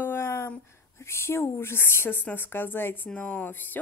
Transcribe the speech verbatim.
Вообще ужас, честно сказать, но все